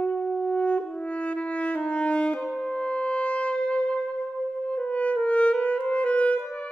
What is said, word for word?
(no speech)